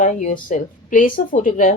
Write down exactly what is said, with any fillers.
yourself. Place a photograph